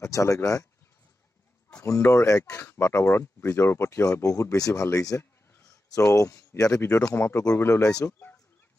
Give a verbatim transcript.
अच्छा लग रहा है सुंदर एक वातावरण ब्रिजर ऊपर बहुत बेसी ভাল লাগিছে सो ইয়াতে ভিডিওটো সমাপ্ত কৰিবলৈ ওলাইছো